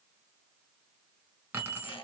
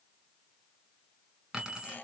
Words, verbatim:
(no speech)